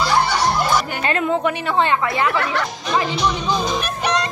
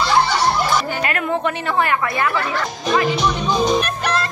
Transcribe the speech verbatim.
এইটো মোৰ কণী নহয় আকৌ ইয়াৰ কণী।